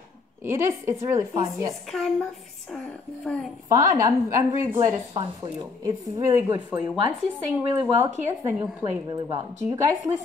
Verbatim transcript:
It is. It's really fun. This yes. It's kind of fun. Fun. I'm. I'm really glad it's fun for you. It's really good for you. Once you sing really well, kids, then you'll play really well. Do you guys listen?